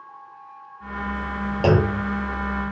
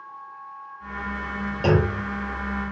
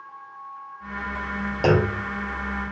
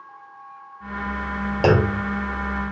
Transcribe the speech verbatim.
(no speech)